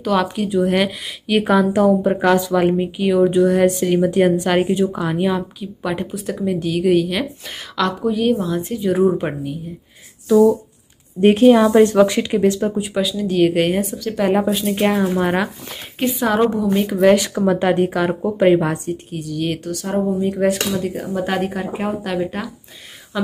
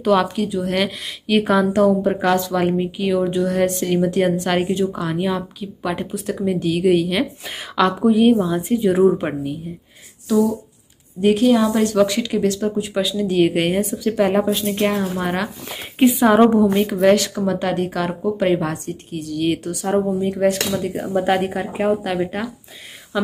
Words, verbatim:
तो आपकी जो है ये कांता ओम प्रकाश वाल्मीकि और जो है श्रीमती अंसारी की जो कहानियाँ आपकी पाठ्यपुस्तक में दी गई हैं, आपको ये वहाँ से ज़रूर पढ़नी है। तो देखिए यहाँ पर इस वर्कशीट के बेस पर कुछ प्रश्न दिए गए हैं। सबसे पहला प्रश्न क्या है हमारा कि सार्वभौमिक वयस्क मताधिकार को परिभाषित कीजिए। तो सार्वभौमिक वयस्क मताधिकार क्या होता है बेटा?